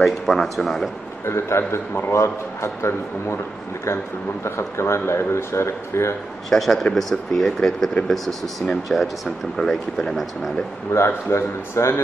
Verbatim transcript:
echipa nazionale. قلت عدة مرات حتى الأمور اللي كانت في المنتخب كمان لاعبي شاركت فيها. Și așa trebuie să fie, cred că trebuie să susținem ceea ce se întâmplă la echipele naționale. بالعكس لازم الإنسان